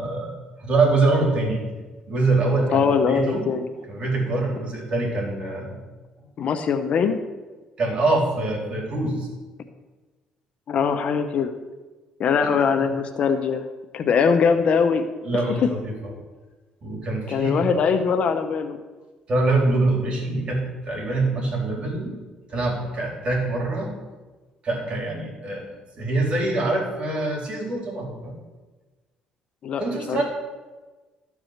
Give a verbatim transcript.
هتقول الجزء الاول والتاني. الجزء الاول كان اه الاول بيته والتاني كان بيت الجار، الجزء التاني كان مصيف باين. كان اه في في كروز. اه حاجه كده. يا لهوي على النوستالجيا، كانت ايام جامده قوي. لا كانت لطيفه. وكان كان الواحد في عايش ولا على باله. ترى لعبه جلوبال اوبريشن دي كانت تقريبا اتناشر ليفل، تلعب كاتاك مره ك... ك يعني آه، هي زي عارف سي اس جو طبعا. لا كنت مش عارف. بتستخدم